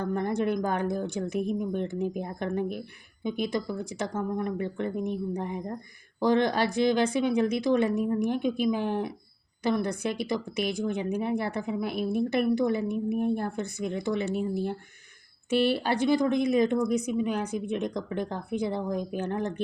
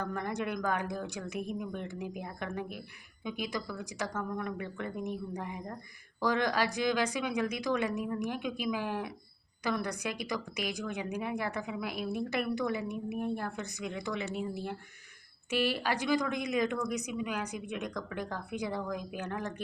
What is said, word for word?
ਕੰਮ ਨਾ ਜਿਹੜੇ ਬਾਲ ਲਿਓ ਜਲਦੀ ਹੀ ਨਿਬੇੜਨੇ ਪਿਆ ਕਰਨਗੇ, ਕਿਉਂਕਿ ਧੁੱਪ ਵਿੱਚ ਤਾਂ ਕੰਮ ਹੁਣ ਬਿਲਕੁਲ ਵੀ ਨਹੀਂ ਹੁੰਦਾ ਹੈਗਾ। ਔਰ ਅੱਜ ਵੈਸੇ ਮੈਂ ਜਲਦੀ ਧੋ ਲੈਂਦੀ ਹੁੰਦੀ ਹਾਂ, ਕਿਉਂਕਿ ਮੈਂ ਤੁਹਾਨੂੰ ਦੱਸਿਆ ਕਿ ਧੁੱਪ ਤੇਜ਼ ਹੋ ਜਾਂਦੀ ਨਾ, ਜਾਂ ਤਾਂ ਫਿਰ ਮੈਂ ਈਵਨਿੰਗ ਟਾਈਮ ਧੋ ਲੈਂਦੀ ਹੁੰਦੀ ਹਾਂ ਜਾਂ ਫਿਰ ਸਵੇਰੇ ਧੋ ਲੈਂਦੀ ਹੁੰਦੀ ਹਾਂ। ਅਤੇ ਅੱਜ ਮੈਂ ਥੋੜ੍ਹੀ ਜਿਹੀ ਲੇਟ ਹੋ ਗਈ ਸੀ। ਮੈਨੂੰ ਐਂ ਸੀ ਵੀ ਜਿਹੜੇ ਕੱਪੜੇ ਕਾਫੀ ਜ਼ਿਆਦਾ ਹੋਏ ਪਏ ਆ ਨਾ ਲੱਗੇ